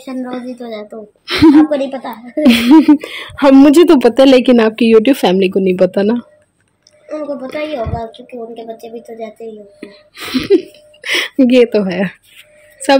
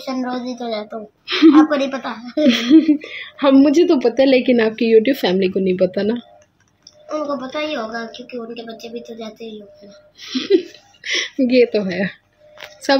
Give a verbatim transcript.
रोजी तो जाता हूँ, आपको नहीं पता। हम मुझे तो पता, लेकिन आपकी यूट्यूब फैमिली को नहीं पता ना। उनको पता ही होगा क्योंकि उनके बच्चे भी तो जाते ही होंगे। ये तो है सब